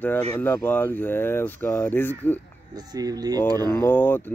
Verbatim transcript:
तो अल्लाह पाक जो है उसका रिज्क नसीब और मौत